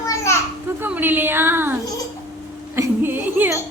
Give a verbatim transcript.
தூக்க முடியலையா?